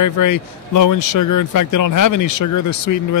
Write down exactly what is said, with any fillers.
Very, very low in sugar. In fact, they don't have any sugar. They're sweetened with